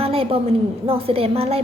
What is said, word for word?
มาไล่บ่มื้อนี้น้องสิได้มาไล่